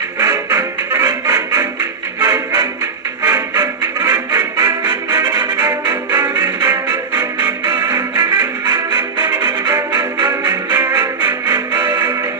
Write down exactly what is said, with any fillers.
(no speech)